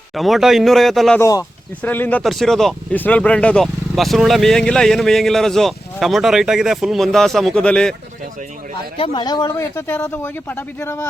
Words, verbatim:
Tomato ಇನ್ನೂರೈವತ್ತಲ್ಲ, ಅದು ಇಸ್ರೇಲಿಂದ ತರಿಸಿರೋದು, Israel brand ಅದು. ಬಸವನುಳ್ಳ ಮೇಯಂಗಿಲ್ಲ, ಏನು ಮೇಯಂಗಿಲ್ಲ ರಜು. ಟೊಮೊಟೊ ರೈಟ್ ಆಗಿದೆ, ಫುಲ್ ಮಂದಾಸ ಮುಖದಲ್ಲಿ. ಮಳೆ ಒಳಗೂ ಎತ್ತುತ್ತೆ ಇರೋದು, ಹೋಗಿ ಪಟ ಬಿದ್ದಿರವ.